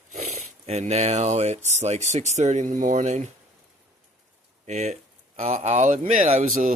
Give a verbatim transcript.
and now it's like six thirty in the morning. It, I'll, I'll admit I was a